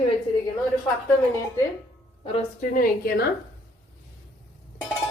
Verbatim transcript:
വെച്ചിരിക്കണം. ഒരു പത്ത് മിനിറ്റ് റെസ്റ്റിന് വെക്കണം.